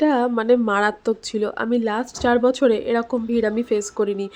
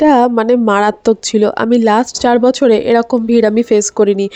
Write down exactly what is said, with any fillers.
ভিড়টা মানে মারাত্মক ছিল। আমি লাস্ট চার বছরে এরকম ভিড় আমি ফেস করিনি।